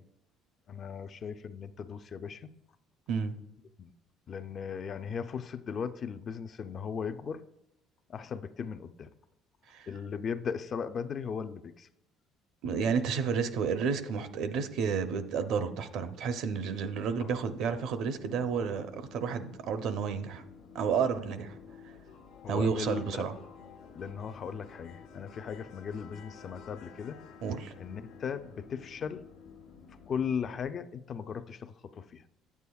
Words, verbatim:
انا شايف ان انت دوس يا باشا. امم. لان يعني هي فرصة دلوقتي البيزنس ان هو يكبر احسن بكتير من قدام. اللي بيبدأ السبق بدري هو اللي بيكسب. يعني انت شايف الريسك الريسك محت... الريسك بتقدره بتحترم، تحس ان ال- الراجل بياخد يعرف ياخد ريسك، ده هو اكتر واحد عرضة ان هو ينجح او اقرب للنجاح او هو يوصل ال... بسرعة. لان هو هقول لك حاجة، انا في حاجة في مجال البيزنس سمعتها قبل كده، قول. ان انت بتفشل في كل حاجة انت ما جربتش تاخد خطوة فيها.